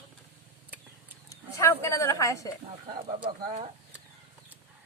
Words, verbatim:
ছাপ কেন তোরা খাইছে? খা বাবা খা।